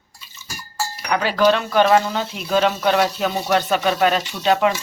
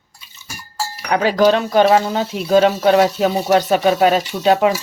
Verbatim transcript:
આપણે ગરમ કરવાનું નથી. ગરમ કરવાથી અમુક વાર શક્કરપારા છૂટા પણ